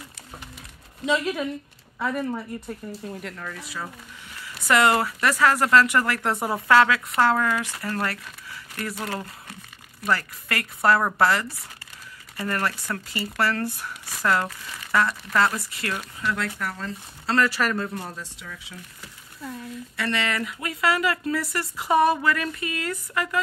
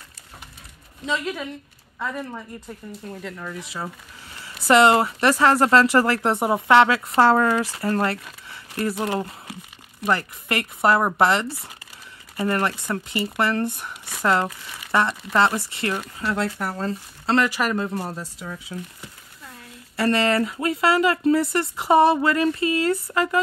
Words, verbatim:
No, you didn't. I didn't let you take anything we didn't already show. So this has a bunch of like those little fabric flowers and like these little like fake flower buds. And then like some pink ones. So that that was cute. I like that one. I'm going to try to move them all this direction. Alright. And then we found a Missus Claw wooden piece. I thought